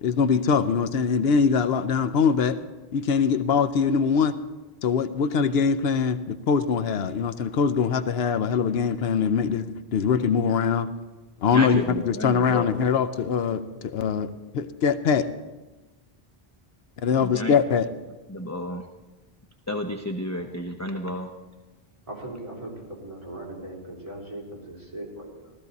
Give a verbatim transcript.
it's gonna be tough. You know what I'm saying? And then you got locked down cornerback. You can't even get the ball to you, number one. So what what kind of game plan the coach gonna have? You know what I'm saying? The coach gonna have to have a hell of a game plan to make this this rookie move around. I don't know. You have to just turn around and hand it off to uh to uh Scat Pack. Hand it off to Scat Pack. The ball. That's what they should do right there. Just run the ball. I feel like I feel like a running back because Josh Jacobs is sick.